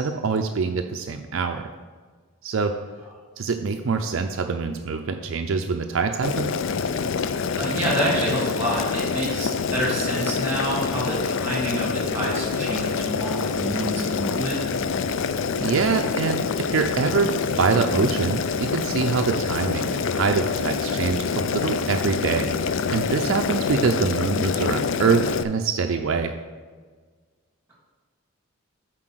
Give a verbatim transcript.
instead of always being at the same hour. So, does it make more sense how the moon's movement changes when the tides happen? Uh, yeah, that actually helps a lot. It makes better sense now how the timing of the tides change along with the moon's movement. Yeah, and if you're ever by the ocean, you can see how the timing and height of the tides changes a little every day. And this happens because the moon moves around Earth in a steady way.